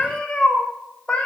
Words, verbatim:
(no speech)